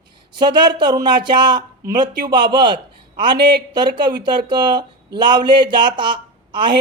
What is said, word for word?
सदर तरुणाच्या मृत्यूबाबत अनेक तर्कवितर्क लावले जात आहेत.